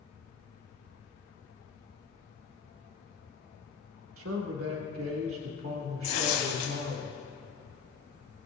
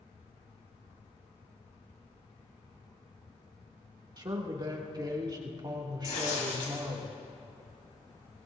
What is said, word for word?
Servadac gazed upon the shrouded marble.